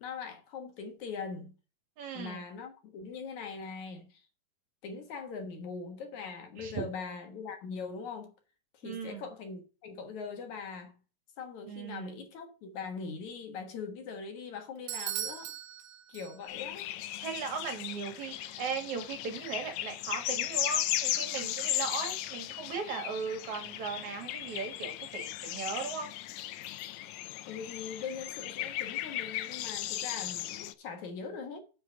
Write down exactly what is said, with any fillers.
nó lại không tính tiền, Ừm. mà nó tính như thế này này, tính sang giờ nghỉ bù, tức là bây giờ bà đi làm nhiều, đúng không? Thì sẽ Ừm. cộng thành thành cộng giờ cho bà, xong rồi khi nào bị Ừm. ít khách thì bà nghỉ đi, bà trừ cái giờ đấy đi, bà không đi làm nữa, kiểu vậy á. Thế lỡ mà nhiều khi ê, nhiều khi tính như thế lại lại khó tính, đúng không? Nhiều khi mình cũng bị lỗ ấy, mình cũng không biết là, ừ, còn giờ nào hay cái gì đấy, kiểu, cứ phải phải nhớ, đúng không? Ừ, thì bên nhân sự sẽ tính cho mình, nhưng mà thực ra chả thể nhớ được hết.